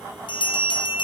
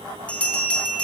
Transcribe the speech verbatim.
(no speech)